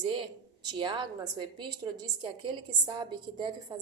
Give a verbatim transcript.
dizer, Tiago, na sua epístola, diz que aquele que sabe que deve fazer